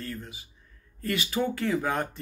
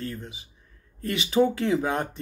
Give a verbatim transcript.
believers. He's talking about